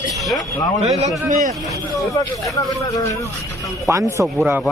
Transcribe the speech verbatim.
પાંચસો પૂરા